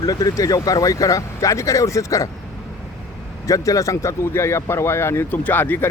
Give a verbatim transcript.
म्हटलं तरी त्याच्यावर कारवाई करा, त्या अधिकाऱ्यावरच करा. जनतेला सांगतात उद्या या परवा आणि तुमच्या अधिकारी